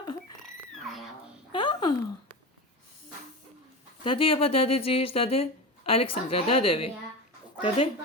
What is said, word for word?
Oh. Daddy, apa Daddy cheese? Daddy? Alexandra, Daddy. Daddy?